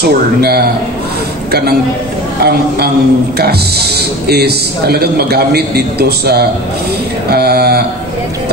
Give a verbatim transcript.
Sure nga kanang ang ang cash is talagang magamit dito sa uh,